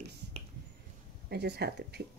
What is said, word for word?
I just have to pick